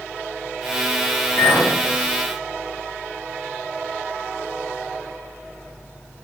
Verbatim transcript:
(no speech)